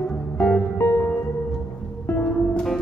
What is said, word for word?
(no speech)